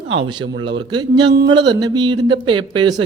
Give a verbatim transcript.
ആവശ്യമുള്ളവർക്ക് ഞങ്ങൾ തന്നെ വീടിൻ്റെ പേപ്പേഴ്സ്